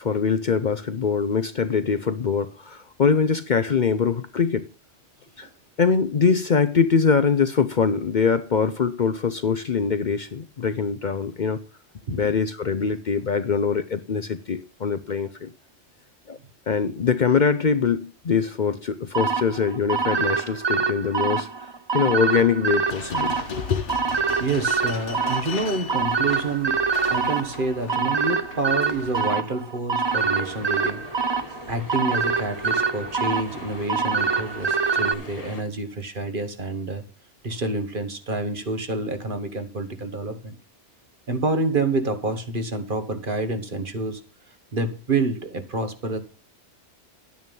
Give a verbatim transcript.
for wheelchair basketball, mixed ability football, or even just casual neighborhood cricket. I mean, these activities aren't just for fun. They are powerful tools for social integration, breaking down, you know, barriers for ability, background, or ethnicity on the playing field. And the camaraderie built these fortu- fosters a unified national spirit in the most, you know, organic way possible. Yes, uh, and you know, in conclusion, I can say that you know, youth power is a vital force for nation building, acting as a catalyst for change, innovation, and progress through their energy, fresh ideas, and uh, digital influence, driving social, economic, and political development. Empowering them with opportunities and proper guidance ensures they build a prosperous